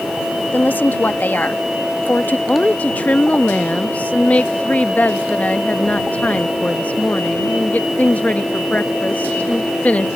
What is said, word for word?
Then listen to what they are. For to only to trim the lamps and make three beds that I had not time for this morning, and get things ready for breakfast, and finish